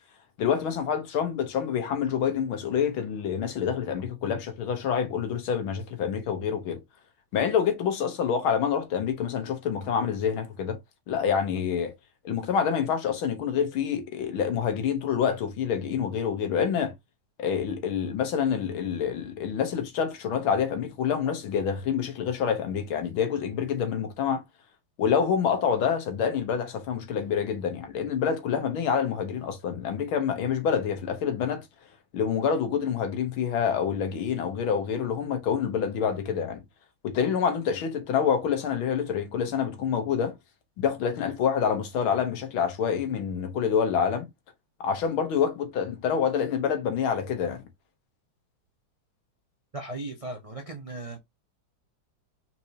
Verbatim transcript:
دلوقتي مثلًا في عهد ترامب، ترامب بيحمّل جو بايدن مسؤولية الناس اللي دخلت أمريكا كلّها بشكل غير شرعي، بيقول له دول سبب المشاكل في أمريكا وغيره، وغيره. مع إن لو جيت تبُص أصلًا للواقع لمّا أنا رُحت أمريكا مثلًا شُفت المجتمع عامل إزاي هناك وكده، لأ يعني المجتمع ده ما ينفعش أصلًا يكون غير فيه ل مهاجرين طول الوقت وفيه لاجئين وغيره، وغيره. لإن ال ال مثلًا ال ال ال الناس اللي بتشتغل في الشغلانات العادية في أمريكا كلّها هم ناس ج داخلين بشكل غير شرعي في أمريكا، يعني ده جزء كبير جدًا من المجتمع. ولو هم قطعوا ده صدّقني البلد هيحصل فيها مشكلة كبيرة جدًا يعني، لإن البلد كلّها مبنية على المهاجرين أصلًا. أمريكا م هي مش بلد، هي في الأخير اتبنت لمجرد وجود المهاجرين فيها أو اللاجئين أو غيره أو غيره اللي هم كوّنوا البلد دي بعد كده يعني. والدليل إن هم عندهم تأشيرة التنوع كل سنة اللي هي lottery كل سنة بتكون موجودة، بياخدوا تلاتين ألف واحد على مستوى العالم بشكل عشوائي من كل دول العالم، عشان برضه يواكبوا الت التنوع ده، لإن البلد مبنية على كده يعني. ده حقيقي فعلًا، ولكن